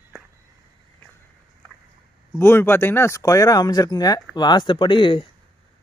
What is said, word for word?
பூமி பார்த்தீங்கன்னா ஸ்கொயராக அமைஞ்சிருக்குங்க. வாஸ்துப்படி